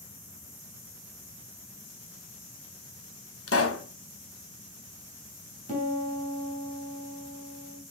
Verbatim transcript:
(no speech)